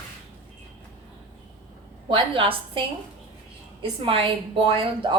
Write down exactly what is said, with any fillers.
One last thing is my boiled